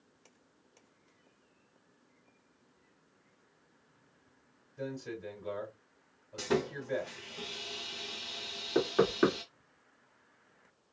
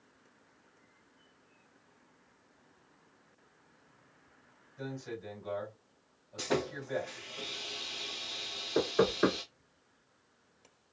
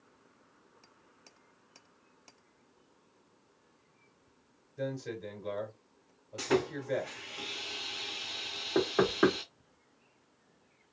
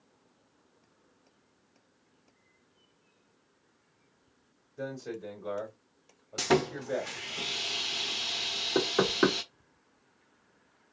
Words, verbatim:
Then said Danglars, "I'll take your bet."